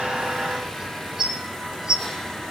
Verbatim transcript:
(no speech)